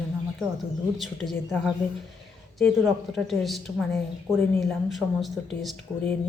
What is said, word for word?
আমাকে অত দূর ছুটে যেতে হবে। যেহেতু রক্তটা টেস্ট মানে করে নিলাম, সমস্ত টেস্ট করে